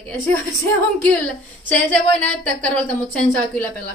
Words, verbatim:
Se, se on kyllä. Se, se voi näyttää karvalta, mutta sen saa kyllä pelata.